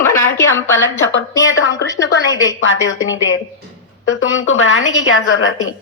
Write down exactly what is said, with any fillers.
बना के हम पलक झपकती हैं तो हम कृष्ण को नहीं देख पाते उतनी देर, तो तुमको बनाने की क्या जरूरत थी।